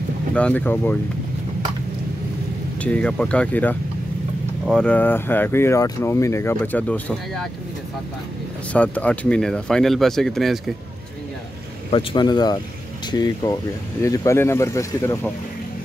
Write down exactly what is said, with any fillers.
दान दिखाओ बोई। ठीक है, पक्का खीरा और है कोई आठ नौ महीने का बच्चा दोस्तों, सात आठ महीने का। फाइनल पैसे कितने हैं इसके? पचपन हज़ार। ठीक हो गया। ये जो पहले नंबर पे इसकी तरफ हो